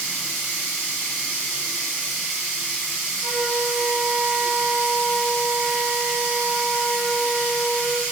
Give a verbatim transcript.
(no speech)